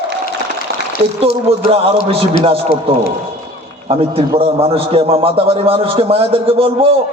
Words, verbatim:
এই তরমুজরা আরো বেশি বিনাশ করতো। আমি ত্রিপুরার মানুষকে, আমার মাতাবাড়ি মানুষকে, মায়েদেরকে বলবো,